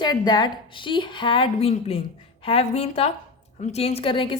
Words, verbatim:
Said that she had been playing. Have been था, हम change कर रहे हैं